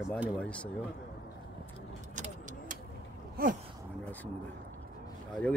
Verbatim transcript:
많이 와 있어요. 많이 왔습니다. 아, 여기